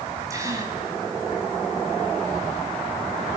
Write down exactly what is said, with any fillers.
(no speech)